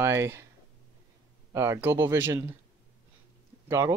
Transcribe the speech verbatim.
my uh, Global Vision goggles.